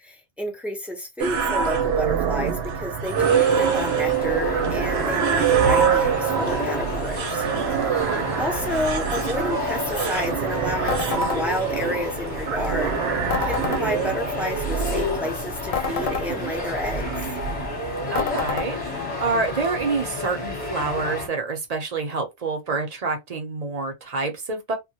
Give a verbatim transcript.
increases food for local butterflies because they do depend on nectar and they need the right mix for the caterpillars. Also, avoiding pesticides and allowing some wild areas in your yard can provide butterflies with safe places to feed and lay their eggs. Okay. Are there any certain flowers that are especially helpful for attracting more types of bu-